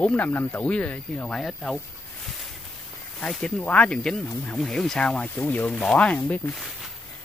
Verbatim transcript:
bốn năm năm tuổi rồi chứ đâu phải ít đâu. Thái chín quá chừng chín, không không hiểu sao mà chủ vườn bỏ không biết.